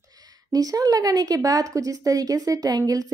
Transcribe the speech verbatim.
निशान लगाने के बाद कुछ इस तरीके से ट्रायंगल